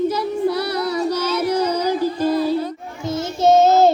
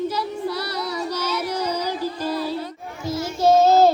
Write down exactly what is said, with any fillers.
जन्मावर